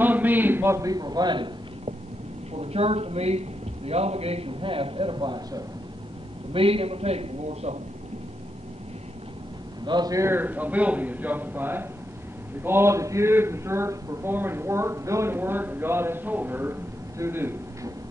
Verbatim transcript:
One means must be provided for the church to meet the obligation it has to edify itself, to meet and to take the Lord's Supper. And thus here a building is justified, because it's used in the church performing the work, doing the work that God has told her to do.